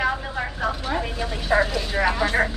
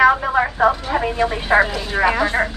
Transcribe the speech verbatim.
Now mill ourselves, having the only sharp figure after